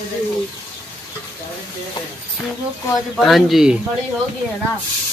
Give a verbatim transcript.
हाँ जी बड़ी हो गई है ना।